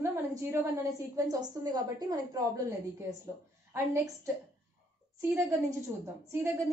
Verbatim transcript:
మనకి zero one అనే sequence వస్తుంది కాబట్టి మనకి ప్రాబ్లం లేదు ఈ కేసులో. అండ్ నెక్స్ట్ సి దగ్గర నుంచి చూద్దాం. సి దగ్గర